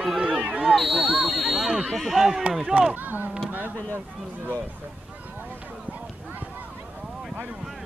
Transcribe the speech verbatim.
Što se pravi s pametama? Najbolja smo za...